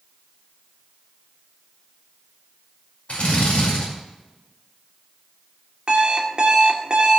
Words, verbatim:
(no speech)